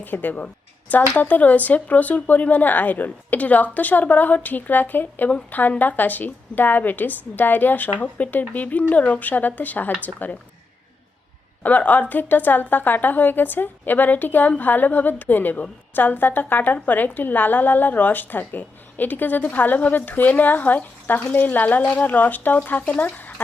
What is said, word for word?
রেখে দেব। চালতাতে রয়েছে প্রচুর পরিমাণে আয়রন। এটি রক্ত সরবরাহ ঠিক রাখে এবং ঠান্ডা, কাশি, ডায়াবেটিস, ডায়রিয়া সহ পেটের বিভিন্ন রোগ সারাতে সাহায্য করে। আমার অর্ধেকটা চালতা কাটা হয়ে গেছে। এবার এটিকে আমি ভালোভাবে ধুয়ে নেব। চালতাটা কাটার পরে একটি লালা লালা রস থাকে, এটিকে যদি ভালোভাবে ধুয়ে নেওয়া হয় তাহলে এই লালা লালা রসটাও থাকে না।